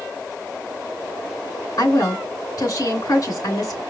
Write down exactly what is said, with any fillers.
I will, till she encroaches on this